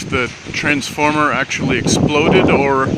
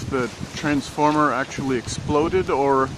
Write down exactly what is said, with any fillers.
the transformer actually exploded, or